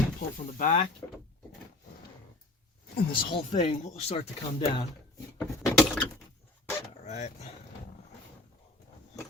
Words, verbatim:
pull it from the back, and this whole thing will start to come down. All right.